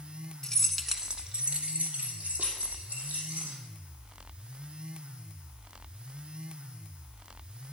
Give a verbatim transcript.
(no speech)